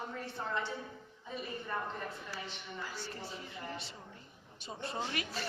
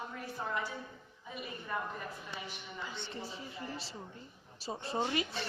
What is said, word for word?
I'm really sorry. I didn't. I didn't leave without a good explanation, and that really wasn't fair. Sorry. So sorry.